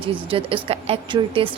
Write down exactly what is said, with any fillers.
जिस जद इसका एक्चुअल टेस्ट